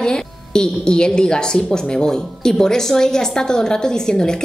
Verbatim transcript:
Y, y él diga, sí, pues me voy. Y por eso ella está todo el rato diciéndole,